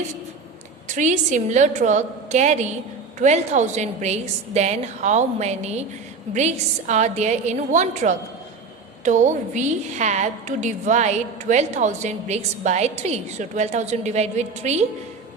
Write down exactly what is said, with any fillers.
If three similar trucks carry twelve thousand bricks, then how many bricks are there in one truck? So we have to divide twelve thousand bricks by three. So twelve thousand divided with three,